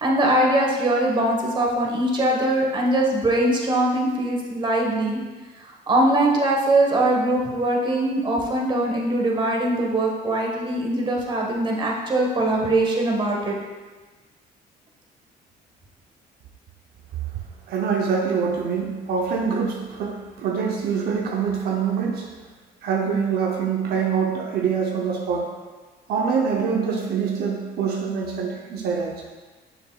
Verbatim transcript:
and the ideas really bounces off on each other and just brainstorming feels lively. Online classes or group working often turn into dividing the work quietly instead of having an actual collaboration about it. I know exactly what you mean. Offline groups pro- projects usually come with fun moments, arguing, laughing, trying out ideas on the spot. Online, everyone just finished their portion and sent it in silence.